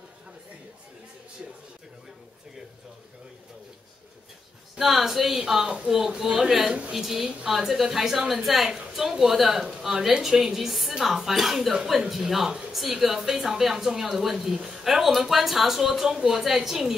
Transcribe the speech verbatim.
他的视野是是限制这个会这个很重要，刚刚引到我。那所以呃，我国人以及啊、呃、这个台商们在中国的呃人权以及司法环境的问题啊、哦，是一个非常非常重要的问题。而我们观察说，中国在近年